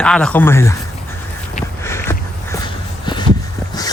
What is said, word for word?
aardig omheen.